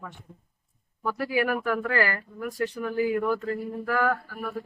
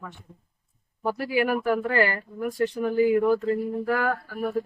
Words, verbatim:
ಭಾಷೆ. ಮೊದಲಿಗೆ ಏನಂತಂದ್ರೆ ವುಮೆನ್ಸ್ ಸ್ಟೇಷನ್ ಅಲ್ಲಿ ಇರೋದ್ರಿಂದ ಅನ್ನೋದಕ್ಕೆ